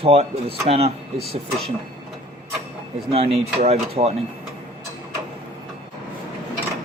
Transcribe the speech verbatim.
Tight with a spanner is sufficient. There's no need for over tightening.